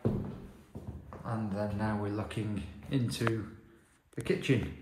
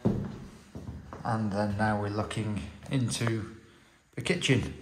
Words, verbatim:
And then now we're looking into the kitchen.